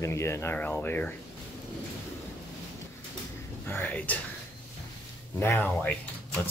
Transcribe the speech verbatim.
Gonna get in our elevator. All right, now I let's